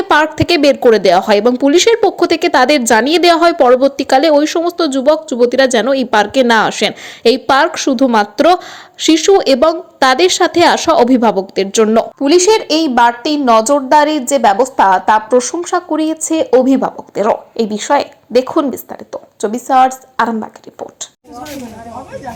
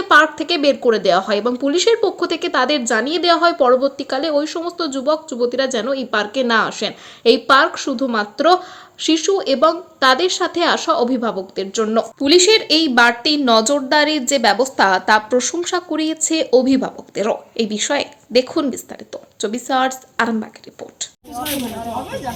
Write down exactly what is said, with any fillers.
Park থেকে বের করে দেওয়া হয় এবং পুলিশের পক্ষ থেকে তাদের জানিয়ে দেওয়া হয় পরবর্তীকালে ওই সমস্ত যুবক যুবতীরা যেন এই পার্কে না আসেন। এই পার্ক শুধুমাত্র শিশু এবং তাদের সাথে আসা অভিভাবকদের জন্য। পুলিশের এই বাড়তি নজরদারির যে ব্যবস্থা তা প্রশংসা কুড়িয়েছে অভিভাবকদেরও। এই বিষয়ে দেখুন বিস্তারিত। চব্বিশ আওয়ার্স আরামবাগ রিপোর্ট।